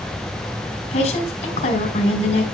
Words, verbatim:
Patience and Clara are in the next